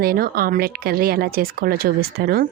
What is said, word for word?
నేను omelette curry ఎలా చేసుకోవాలో చూపిస్తాను.